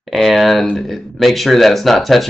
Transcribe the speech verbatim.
and make sure that it's not touching